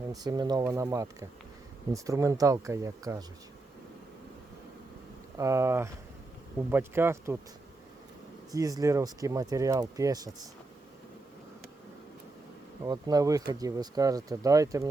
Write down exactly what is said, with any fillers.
інсемінована матка. Інструменталка, як кажуть. А у батьках тут тізлеровський матеріал, пешець. От на виході ви скажете, дайте мені